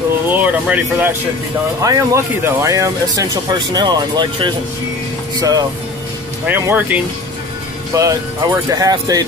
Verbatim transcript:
Oh Lord, I'm ready for that shit to be done. I am lucky though. I am essential personnel. I'm an electrician. So I am working, but I worked a half day